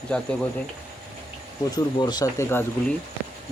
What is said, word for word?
যাতে করে প্রচুর বর্ষাতে গাছগুলি